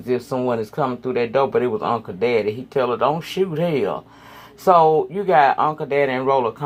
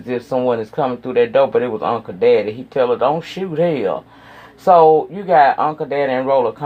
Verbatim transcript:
as if someone is coming through that door, but it was Uncle Daddy. He tell her, don't shoot, hell. So you got Uncle Daddy and Roller